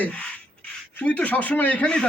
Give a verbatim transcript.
তুই তো সবসময় এখানেই